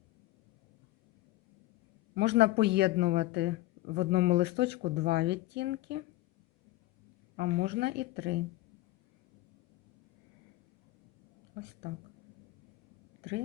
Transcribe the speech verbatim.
Можна поєднувати в одному листочку два відтінки, а можна і три. Ось так.